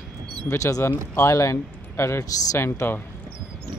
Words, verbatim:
which is an island at its center.